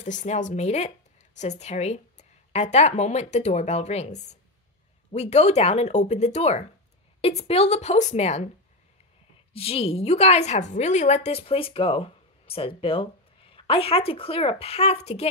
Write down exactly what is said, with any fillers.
the snails made it, says Terry. At that moment, the doorbell rings. We go down and open the door. It's Bill the postman. Gee, you guys have really let this place go, says Bill. I had to clear a path to get